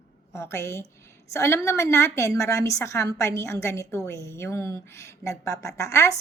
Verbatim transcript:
Okay. So, alam naman natin marami sa company ang ganito, eh, yung nagpapataas